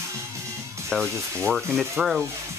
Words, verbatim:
So just working it through.